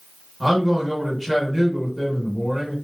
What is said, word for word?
I'm going over to Chattanooga with them in the morning.